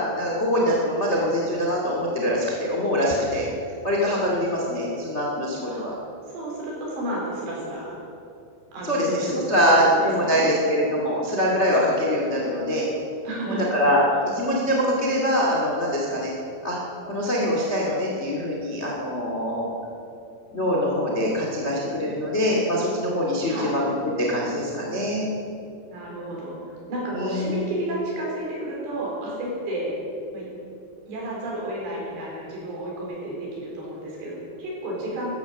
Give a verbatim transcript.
ここにまだ午前中だなと思ってるらしくて、思うらしくて、割とはまりますね、その後の仕事は。そうすると、その後スラスラ、あの、そうですね、スラスラでもないですけれども、スラぐらいは書けるようになるので、もうだから、いち文字でも書ければ、あの、なんですかね、あ、この作業をしたいのねっていうふうに、あの、脳の方で感知がしてくれるので、まあ、そっちの方に集中が向くって感じですかね。なるほど。なんかこう締め切りが近づいてくると、焦って、ま、やらざるを得ないみたいな自分を追い込めてできると思うんですけど、結構時間